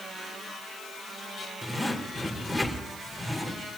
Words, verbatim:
(no speech)